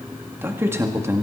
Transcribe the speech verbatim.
Doctor Templeton